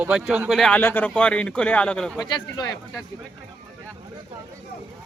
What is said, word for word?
बच्चों को लिए अलग रखो और इनको लिए अलग रखो। पचास किलो है, पचास किलो।